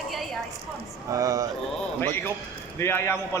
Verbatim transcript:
Niyaya, sponsor. Uh, oh, mag- ikaw, niyaya mo pala.